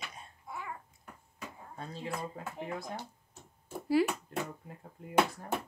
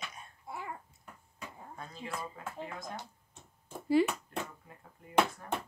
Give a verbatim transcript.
And you're going to open a couple of yours now? Hmm? You're going to open a couple of yours now?